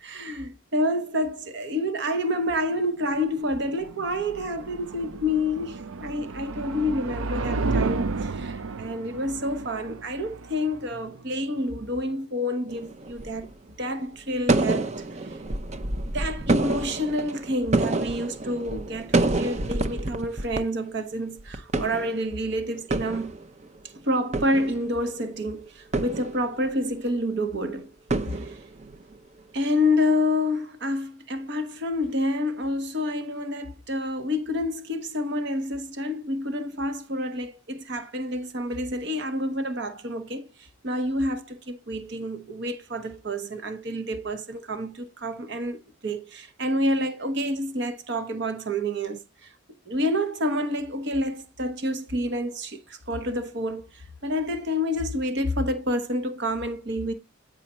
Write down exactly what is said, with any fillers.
That was such, even I remember I even cried for that. Like, why it happens with me? I, I totally remember that time. And it was so fun. I don't think uh, playing Ludo in phone give you that that thrill, that that emotional thing that we used to get when we were playing with our friends or cousins or our rel- relatives in a proper indoor setting with a proper physical Ludo board. And uh, af- apart from them, also I know that uh, we couldn't skip someone else's turn. We couldn't fast forward. Like it's happened. Like somebody said, "Hey, I'm going for the bathroom." Okay, now you have to keep waiting, wait for that person until the person come to come and play. And we are like, okay, just let's talk about something else. We are not someone like, okay, let's touch your screen and sh- scroll to the phone. But at that time, we just waited for that person to come and play with